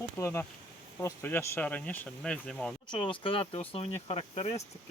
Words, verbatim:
куплена. Просто я ще раніше не знімав. Хочу розказати основні характеристики